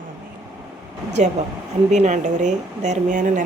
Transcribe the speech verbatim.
ஜெபம். அன்பின் ஆண்டவரே, தர்மையான